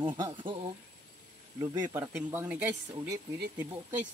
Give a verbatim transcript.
Bunga ko og lubi para timbang ni guys. O di pwede tibok guys.